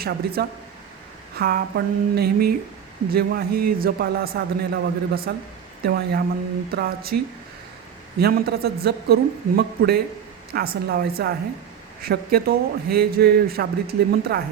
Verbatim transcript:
शाबरीचा हा आपण नेहमी जेव्हाही जपाला साधनेला वगैरे बसाल तेव्हा ह्या मंत्राची ह्या मंत्राचा जप करून मग पुढे आसन लावायचं आहे. शक्यतो हे जे शाबरीतले मंत्र आहेत